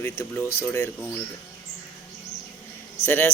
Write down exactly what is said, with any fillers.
With ப்ளவுஸோடு இருக்கும் உங்களுக்கு. சரி